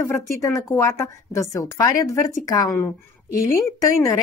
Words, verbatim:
вратите на колата да се отварят вертикално или тъй наречените